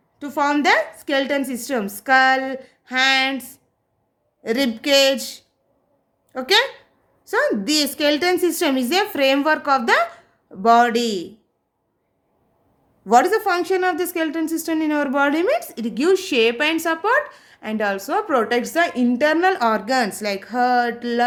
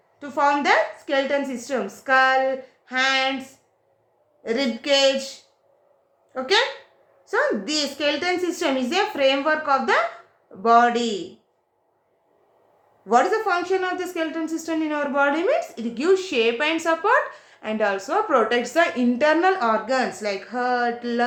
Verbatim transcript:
to form the skeleton system. Skull, hands, rib cage. Okay. So the skeleton system is a framework of the body. What is the function of the skeleton system in our body? Means it gives shape and support and also protects the internal organs like heart, lungs.